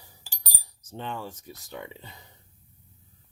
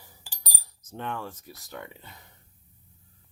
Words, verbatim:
So now let's get started.